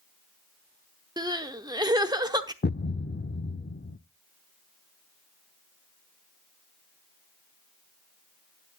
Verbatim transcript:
(no speech)